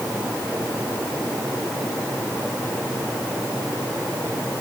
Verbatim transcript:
(no speech)